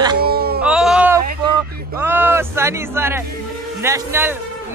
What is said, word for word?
Oh, oh, oh, Sunny Sir, national